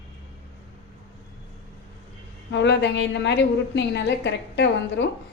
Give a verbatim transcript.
அவ்வளோதாங்க. இந்த மாதிரி உருட்டினீங்கனாலே கரெக்டாக வந்துடும்.